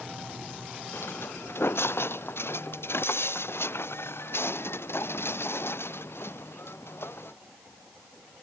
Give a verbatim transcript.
(no speech)